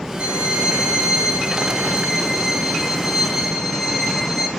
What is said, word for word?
(no speech)